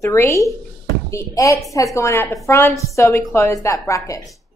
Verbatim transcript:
three. The X has gone out the front, so we close that bracket.